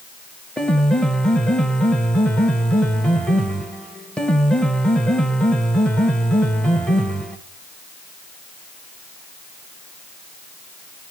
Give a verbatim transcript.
(no speech)